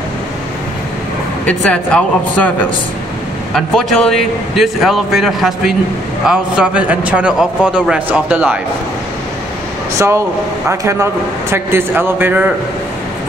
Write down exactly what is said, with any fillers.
It says out of service. Unfortunately, this elevator has been out of service and turned off for the rest of the life. So I cannot take this elevator